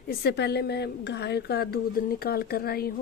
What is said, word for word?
इससे पहले मैं गाय का दूध निकाल कर आई हूँ।